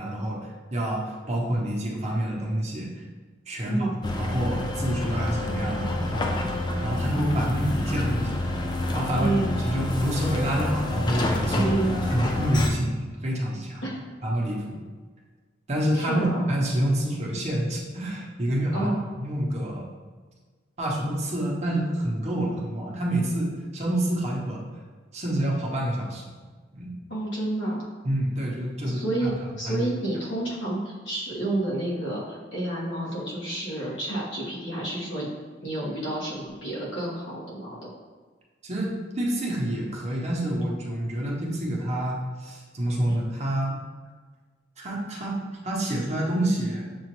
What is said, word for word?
然后要包括理解方面的东西全貌，然后字数大概是怎么样的，然后他就会反问一些东西，然后反问你就如实回答就好，然后有时候目的性非常之强，然后离谱。但是它按使用次数有限制，一个月用个二十多次，那就很够了，很好。他每次深度思考一会儿，甚至要跑半个小时。嗯哦，真的啊。嗯，对，就就是所以，所以你通常使用的那个 A I model 就是 ChatGPT，还是说你有遇到什么别的更好的 model？其实 DeepSeek 也可以，但是我总觉得 DeepSeek 它怎么说呢？它它它它写出来的东西。